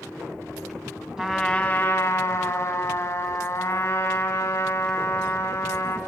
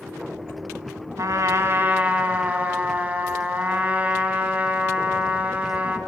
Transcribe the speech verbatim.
(no speech)